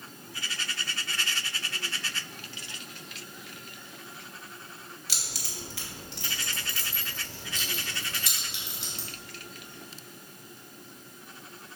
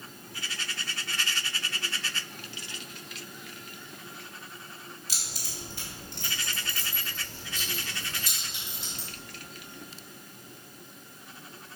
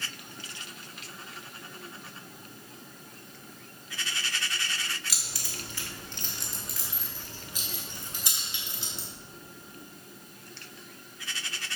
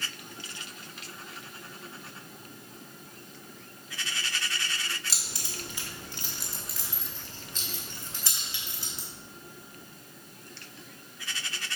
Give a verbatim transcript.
(no speech)